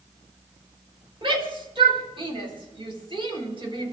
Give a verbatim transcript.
Mister Penis, you seem to be